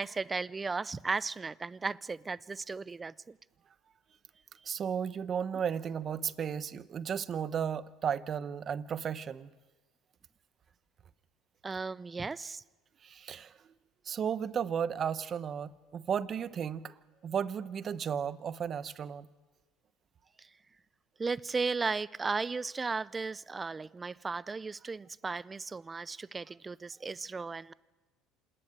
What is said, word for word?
I said I'll be ast- astronaut, and that's it. That's the story. That's it. So you don't know anything about space. You just know the title and profession. Um, yes. So with the word astronaut, what do you think? What would be the job of an astronaut? Let's say like I used to have this uh, like my father used to inspire me so much to get into this ISRO and